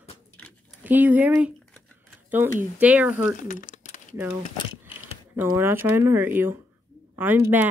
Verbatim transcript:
Can you hear me? Don't you dare hurt me. No. No, we're not trying to hurt you. I'm bad.